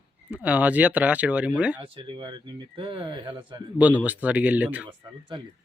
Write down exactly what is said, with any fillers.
आज यात्रा आषाढी वारीमुळे आषाढी वारी निमित्त ह्याला चालले, बंदोबस्तासाठी गेलेत. बंदोबस्ताला चालले.